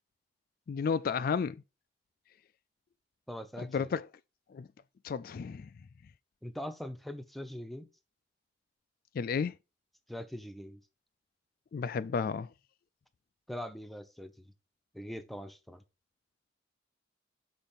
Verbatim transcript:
دي نقطة أهم. طب اسالك قدرتك. اتفضل. انت اصلا بتحب استراتيجي جيمز؟ الايه؟ استراتيجي جيمز بحبها. اه تلعب ايه بقى استراتيجي غير طبعا الشطرنج؟